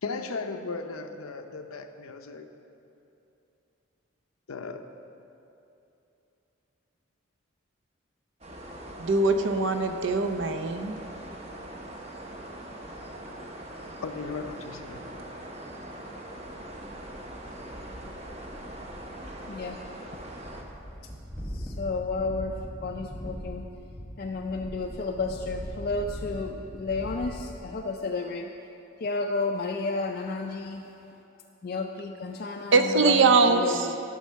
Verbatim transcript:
Can I try to put the, the, the back music? The do what you want to do, man. Okay, right, just yeah. So while we're while he's smoking, and I'm gonna do a filibuster. Hello to Leonis. I hope I said that right. Tiago, Maria, Nanaji, Nyoki, Kanchana. It's Leonis.